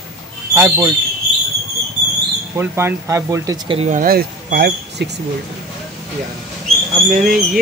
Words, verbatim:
Five volt four point five voltage करीब आ रहा है, फाइव सिक्स वोल्ट यार। अब मैंने ये